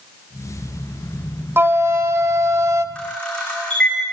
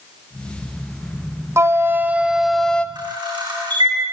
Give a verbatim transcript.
(no speech)